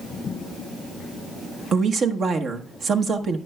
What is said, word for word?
A recent writer sums up in